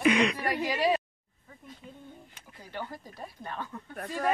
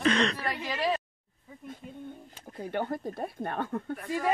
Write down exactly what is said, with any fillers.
Did I get it? Freaking kidding me? Okay, don't hit the deck now. See that?